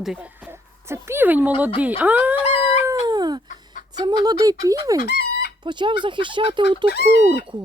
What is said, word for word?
Це півень молодий. А, це молодий півень почав захищати оту курку.